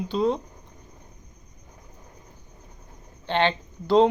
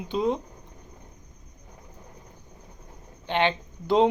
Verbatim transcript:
কিন্তু একদম